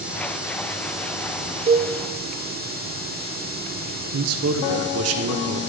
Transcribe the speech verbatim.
These four uh, question number four.